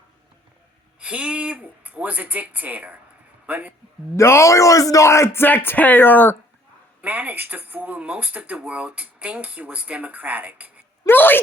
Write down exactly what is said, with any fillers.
He was a dictator, but... No, he was not a dictator! Managed to fool most of the world to think he was democratic. No, he